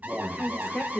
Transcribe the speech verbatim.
unexpected